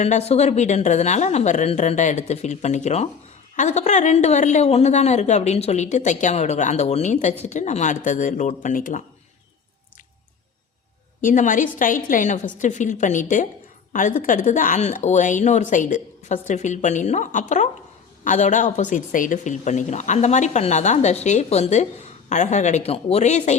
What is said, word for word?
ரெண்டாக சுகர் பீடுன்றதுனால நம்ம ரெண்டு ரெண்டாக எடுத்து ஃபில் பண்ணிக்கிறோம். அதுக்கப்புறம் ரெண்டு வரல ஒன்று தானே இருக்குது அப்படின்னு சொல்லிட்டு தைக்காமல் விடுக்கிறோம். அந்த ஒன்றையும் தைச்சிட்டு நம்ம அடுத்தது லோட் பண்ணிக்கலாம். இந்த மாதிரி ஸ்ட்ரைட் லைனை ஃபஸ்ட்டு ஃபில் பண்ணிவிட்டு அதுக்கு அடுத்தது அந் இன்னொரு சைடு ஃபஸ்ட்டு ஃபில் பண்ணிடணும். அப்புறம் அதோட ஆப்போசிட் சைடு ஃபில் பண்ணிக்கணும். அந்த மாதிரி பண்ணால் தான் அந்த ஷேப் வந்து அழகாக கிடைக்கும். ஒரே சைடு